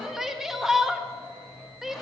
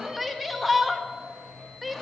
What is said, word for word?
Leave me alone! Leave